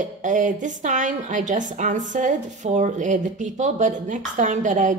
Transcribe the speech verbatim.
Uh, this time I just answered for uh, the people, but next time that I